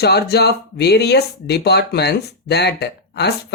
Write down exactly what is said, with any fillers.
charge of various departments that as